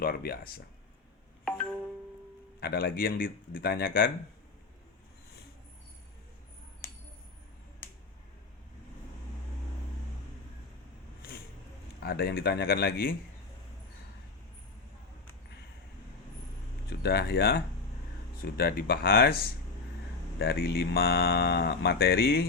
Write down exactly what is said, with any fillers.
Luar biasa. Ada lagi yang ditanyakan? Ada yang ditanyakan lagi? Sudah ya? Sudah dibahas dari lima materi